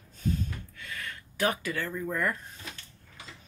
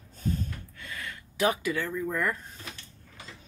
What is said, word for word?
ducted everywhere.